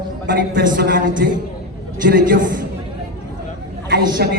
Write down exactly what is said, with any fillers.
bari personnalité jërëjëf Aïcha